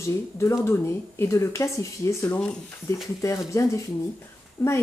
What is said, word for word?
de l'ordonner et de le classifier selon des critères bien définis,